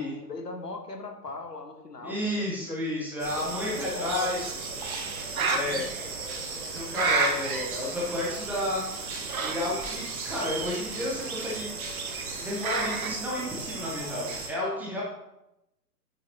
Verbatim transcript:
Daí dá mó quebra-pau lá no final. Isso, isso. A mãe por trás. É. É o reflexo da. de algo que, cara, hoje em dia você consegue. Regularmente, isso não é impossível na mesa. É algo que já